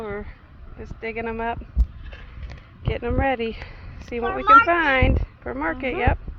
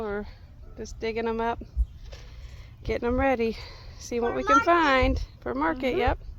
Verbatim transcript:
We're just digging them up, getting them ready, see what we can find for market. Mm-hmm. Yep.